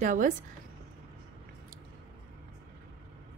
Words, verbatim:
that was